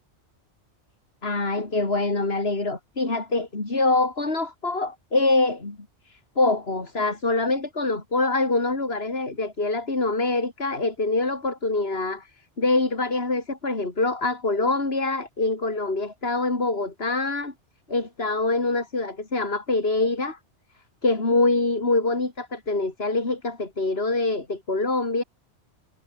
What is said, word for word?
Ay, qué bueno, me alegro. Fíjate, yo conozco eh, poco, o sea, solamente conozco algunos lugares de, de aquí de Latinoamérica. He tenido la oportunidad de ir varias veces, por ejemplo, a Colombia. En Colombia he estado en Bogotá, he estado en una ciudad que se llama Pereira, que es muy, muy bonita, pertenece al eje cafetero de, de Colombia.